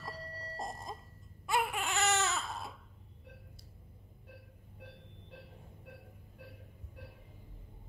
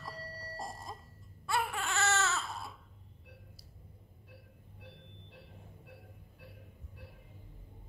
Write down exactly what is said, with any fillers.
(no speech)